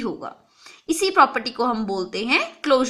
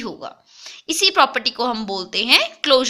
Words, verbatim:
होगा। इसी प्रॉपर्टी को हम बोलते हैं क्लोजर